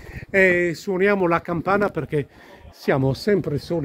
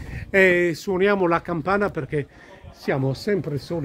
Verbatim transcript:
e suoniamo la campana perché siamo sempre soli.